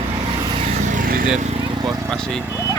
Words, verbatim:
ব্রিজের উপর পাশেই